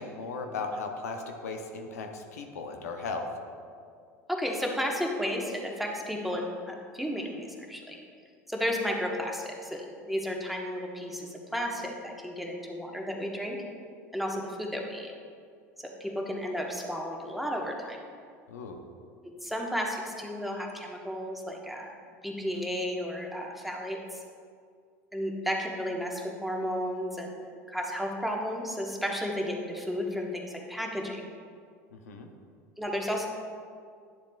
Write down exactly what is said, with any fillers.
More about how plastic waste impacts people and our health. Okay, so plastic waste, it affects people in a few main ways actually. So there's microplastics, and these are tiny little pieces of plastic that can get into water that we drink and also the food that we eat. So people can end up swallowing a lot over time. Ooh, Some plastics too, they'll have chemicals like uh, B P A or uh, phthalates, and that can really mess with hormones and cause health problems, especially if they get into food from things like packaging. hmm Now, there's also